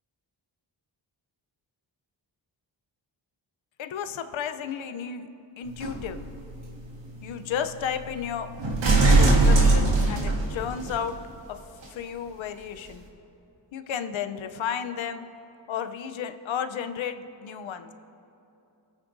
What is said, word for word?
It was surprisingly nu- intuitive. You just type in your preference and it turns out a few variation. You can then refine them or, regen- or generate new ones.